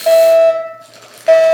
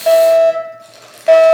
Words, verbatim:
(no speech)